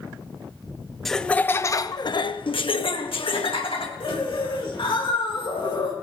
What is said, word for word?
Oh.